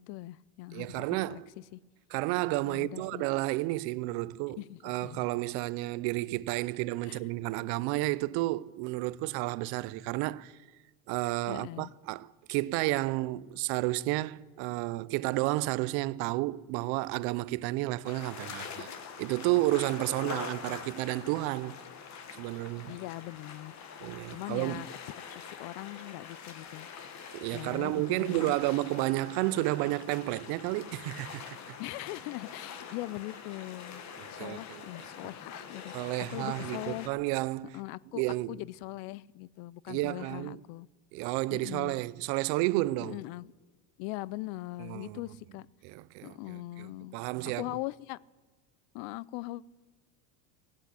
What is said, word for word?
Itu ya yang Ya harus karena refleksi sih. karena agama itu Sadar. adalah ini sih menurutku, eh, kalau misalnya diri kita ini tidak mencerminkan agama ya itu tuh menurutku salah besar sih karena eh, apa Heeh. a- kita yang seharusnya eh, kita doang seharusnya yang tahu bahwa agama kita ini levelnya sampai mana. Itu tuh urusan personal antara kita dan Tuhan sebenarnya. Iya benar. Cuman Kalau ya ekspektasi orang nggak gitu gitu. ya Ya karena mungkin guru agama kebanyakan sudah banyak template-nya kali. iya begitu. Soleh ya solehah gitu. Aku Solehah lebih ke gitu soleh. kan yang Heeh, aku yang aku jadi soleh gitu, bukan iya solehah kan. aku. Oh, jadi Mm-mm. soleh, soleh solihun dong. Mm-mm, aku- Iya bener gitu Oh, sih Kak. oke oke oke oke oke. Heeh. Paham sih Aku aku. haus ya. Heeh, aku haus